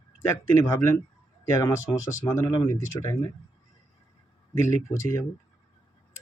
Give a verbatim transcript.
যাক তিনি ভাবলেন যে আমার সমস্যার সমাধান হলে আমি নির্দিষ্ট টাইমে দিল্লি পৌঁছে যাব।